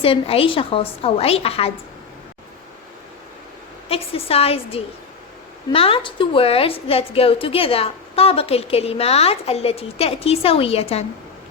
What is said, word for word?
اسم أي شخص أو أي أحد. Exercise D. Match the words that go together. طابق الكلمات التي تأتي سوية.